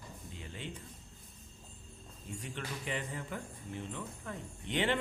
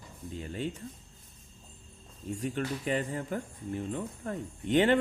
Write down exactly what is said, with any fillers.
D L I था, is equal to क्या है यहाँ पर म्यू नॉट पाई, ये ना